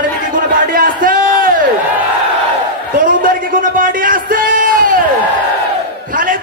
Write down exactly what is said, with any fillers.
কি কোনো পার্টি আছে? তরুণদের কি কোনো পার্টি আছে?